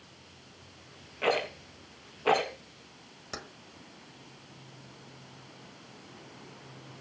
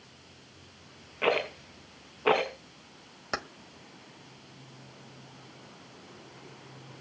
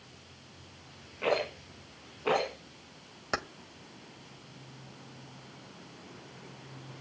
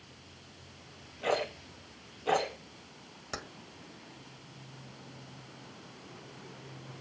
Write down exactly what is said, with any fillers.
(no speech)